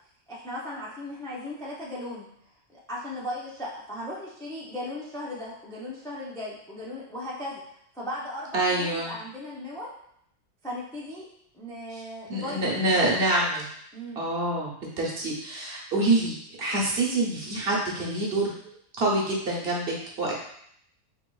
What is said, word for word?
احنا مثلا عارفين ان احنا عايزين ثلاثة جالون عشان نبيض الشقه، فهنروح نشتري جالون الشهر ده وجالون الشهر الجاي وجالون وهكذا، فبعد اربع سنين ايوه يبقى عندنا الموى فنبتدي نبيض نعمل اه بالترتيب. قولي لي، حسيتي ان في حد كان ليه دور قوي جدا جنبك وقت